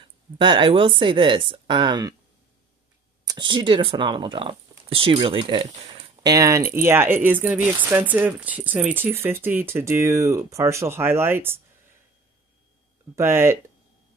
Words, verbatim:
But I will say this, um, she did a phenomenal job. She really did. And yeah, it is going to be expensive. It's going to be two hundred fifty dollars to do partial highlights. But